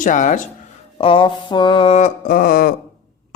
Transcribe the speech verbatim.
charge of uh, uh,